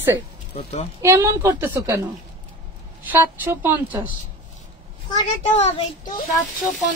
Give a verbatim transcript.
এমন করতেছো কেন? সাতশো পঞ্চাশ সাতশো